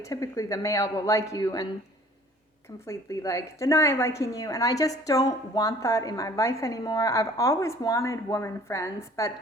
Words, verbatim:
Typically the male will like you and completely like deny liking you, and I just don't want that in my life anymore. I've always wanted woman friends, but